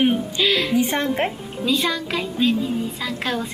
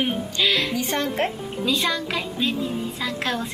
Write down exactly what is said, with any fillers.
にさんかいにさんかい年ににさんかいお世